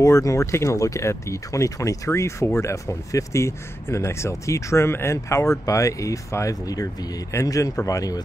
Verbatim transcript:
Ford, and we're taking a look at the twenty twenty-three Ford F one fifty in an X L T trim and powered by a five liter V eight engine, providing with